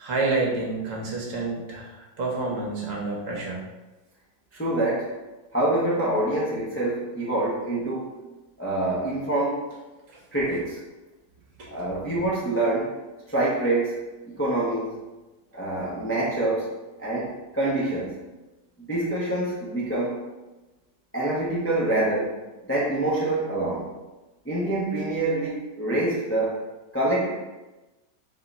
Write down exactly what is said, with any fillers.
highlighting consistent performance under pressure. True that. However, the audience itself evolved into uh, informed critics. Uh, viewers learn strike rates, economics, uh, matchups, and conditions. Discussions become analytical rather than emotional alone. Indian Premier League raised the collect